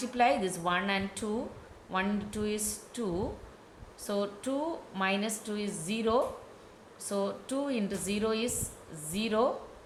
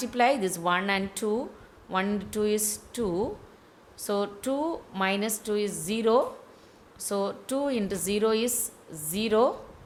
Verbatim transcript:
multiply this one and two. one and two is two. So two minus two is zero. So two into zero is zero.